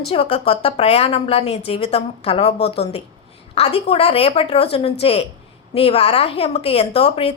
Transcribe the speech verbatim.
నుంచి ఒక కొత్త ప్రయాణంలో నీ జీవితం కలవబోతుంది. అది కూడా రేపటి రోజు నుంచే. నీ వారాహ్యమ్మకి ఎంతో ప్రీతి